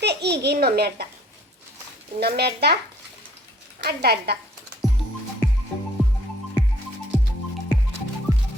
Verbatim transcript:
ಮತ್ತು ಈಗ ಇನ್ನೊಮ್ಮೆ ಅಡ್ಡ, ಇನ್ನೊಮ್ಮೆ ಅಡ್ಡ, ಅಡ್ಡ ಅಡ್ಡ.